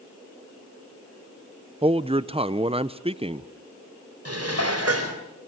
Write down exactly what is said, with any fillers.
Hold your tongue when I'm speaking.